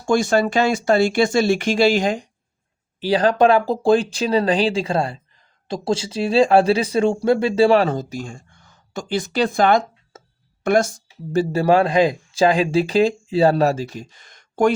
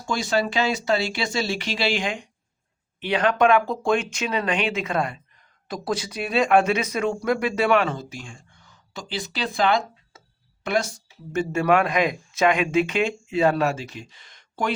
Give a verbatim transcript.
कोई संख्या इस तरीके से लिखी गई है, यहाँ पर आपको कोई चिन्ह नहीं दिख रहा है, तो कुछ चीज़ें अदृश्य रूप में विद्यमान होती हैं। तो इसके साथ प्लस विद्यमान है, चाहे दिखे या ना दिखे। कोई